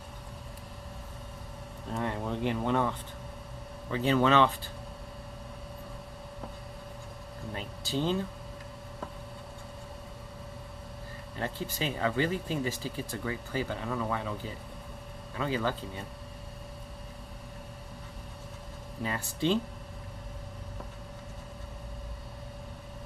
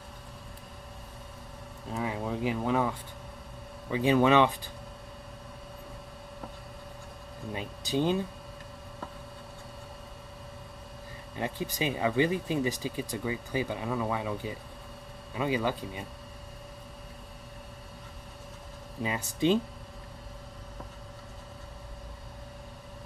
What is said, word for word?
Alright, we're getting one offed. We're getting one offed. nineteen. And I keep saying, I really think this ticket's a great play, but I don't know why I don't get, I don't get lucky, man. Nasty.